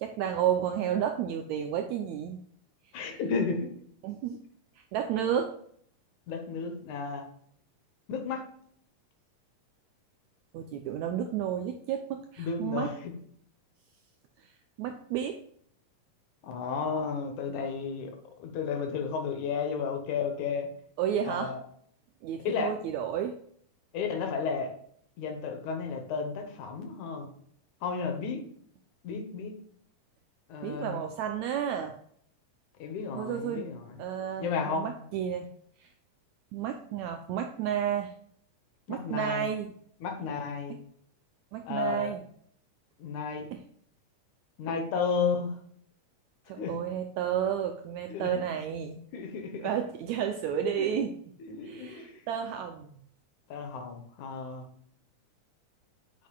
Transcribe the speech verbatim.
Chắc đang ôm con heo đất nhiều tiền quá chứ gì. Đất nước. Đất nước à, nước mắt. Cô chị tưởng đâu nước nôi giết chết mất. Nước mắt. Mắt biết. Ồ, à, từ này từ này bình thường không được ra nhưng mà ok ok. Ủa vậy hả? À, vậy thì là chị đổi. Ý là nó phải là danh tự con hay là tên tác phẩm không? Không như là biết biết biết. À, biết là màu xanh á. Em biết rồi. Thôi, thôi, thôi. Biết rồi. À, nhưng mà không. Mắt gì này? Mắt ngọc, mắt na, mắt nai, mắt nai, mắt nai, nai, nai tơ. Trời ơi, nai tơ, nai tơ này, ba chị cho sửa đi. Tơ hồng, tơ hồng, uh,